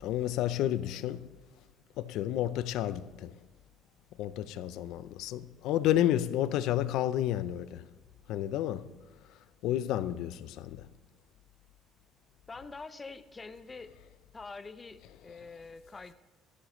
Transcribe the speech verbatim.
Ama mesela şöyle düşün. Atıyorum orta çağa gittin. Orta çağ zamandasın. Ama dönemiyorsun. Orta çağda kaldın yani öyle. Hani değil mi? O yüzden mi diyorsun sen de? Ben daha şey kendi tarihi e, kay